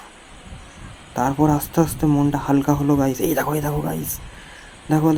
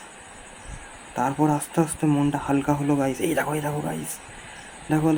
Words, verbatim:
তারপর আস্তে আস্তে মনটা হালকা হলো গাইস। এই দেখো এই দেখো গাইস, দেখো